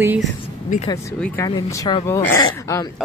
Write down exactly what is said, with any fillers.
Please, because we got in trouble. Um,